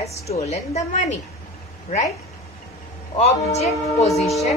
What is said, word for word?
has stolen the money, right? Object position